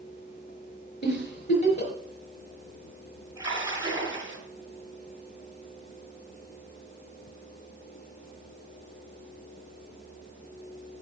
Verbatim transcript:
(no speech)